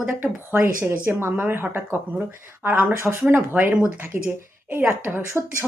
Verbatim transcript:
মধ্যে একটা ভয় এসে গেছে যে মাম্মামের হঠাৎ কখন হলো। আর আমরা সবসময় না ভয়ের মধ্যে থাকি যে এই রাতটা হয়, সত্যি